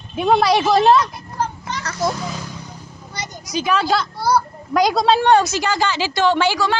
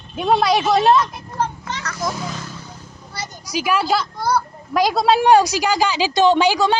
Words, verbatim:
Di mo maigo no? Ako. Si Gaga. Maigo man mo si Gaga dito. Maigo man.